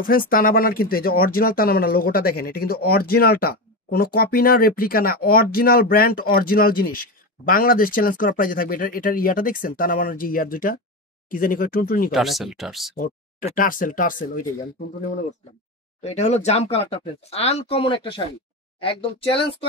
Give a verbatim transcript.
Friends তানাবানার কিন্তু এই যে অরিজিনাল তানাবানা লোগোটা দেখেন, এটা কিন্তু অরিজিনালটা, কোনো কপি না, রেপ্লিকা না, অরিজিনাল ব্র্যান্ড, অরিজিনাল জিনিস। বাংলাদেশ চ্যালেঞ্জ করা প্রাইজে থাকবে। এটা এটার ইয়াটা দেখছেন তানাবানার যে ইয়ার দুইটা কি জানি কয় টুনটুনি করে, টার্সেল টার্সেল ও টার্সেল টার্সেল ওইটাই আমি টুনটুনি মনে করছিলাম। তো এটা হলো জাম কালারটা ফ্রেন্ডস, আনকমন একটা শাড়ি, একদম চ্যালেঞ্জ।